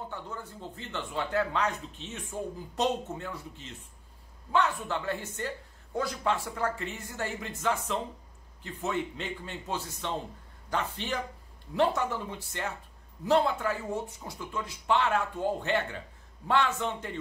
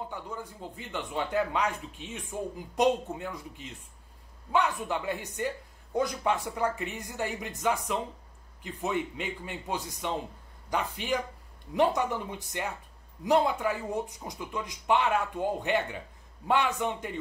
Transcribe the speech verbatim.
montadoras envolvidas, ou até mais do que isso, ou um pouco menos do que isso. Mas o W R C hoje passa pela crise da hibridização, que foi meio que uma imposição da F I A, não está dando muito certo, não atraiu outros construtores para a atual regra, mas a anterior